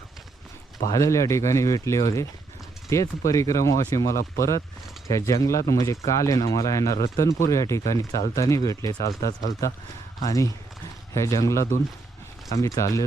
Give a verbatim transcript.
बादल या ठिकाणी भेटले होते. तेच परिक्रमावासी मला परत ह्या जंगलात म्हणजे काल आहे ना मला आहे ना रतनपूर या ठिकाणी चालताना भेटले चालता चालता आणि ह्या जंगलातून आम्ही चालले